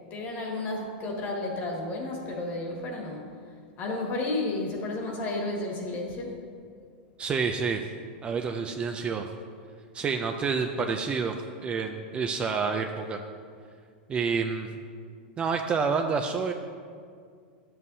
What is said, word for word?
Tienen algunas que otras letras buenas, pero de ahí en fuera no. A lo mejor y se parece más a Héroes del Silencio. Sí, sí, a Héroes del Silencio. Sí, noté el parecido en esa época. Y no, esta banda Zoe